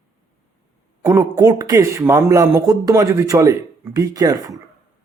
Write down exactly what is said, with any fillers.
কোনো court case, মামলা, মোকদ্দমা যদি চলে, বি কেয়ারফুল।